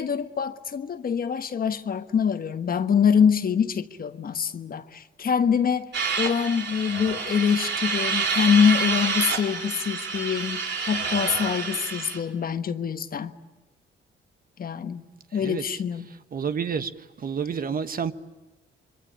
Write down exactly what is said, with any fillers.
dönüp baktığımda ve yavaş yavaş farkına varıyorum. Ben bunların şeyini çekiyorum aslında. Kendime olan bu eleştirim, kendime olan bu sevgisizliğim, hatta saygısızlığım bence bu yüzden. Yani öyle Evet, düşünüyorum. olabilir, olabilir ama sen